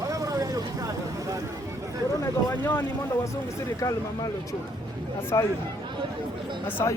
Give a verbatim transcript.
Corona gawanyoni mondo wasungu sirikal mamalo chuo. Asayo. Asayo.